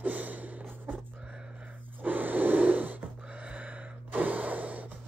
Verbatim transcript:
(no speech)